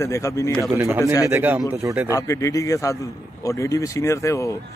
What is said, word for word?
देखा भी नहीं, बिल्कुल नहीं, हमने नहीं देखा, हम तो छोटे थे। आपके डीडी के साथ, और डीडी भी सीनियर थे, वो